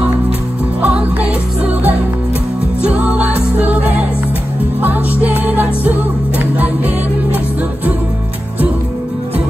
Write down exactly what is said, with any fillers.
und nicht zurück. Tu, was du willst und steh dazu, denn dein Leben bist nur du.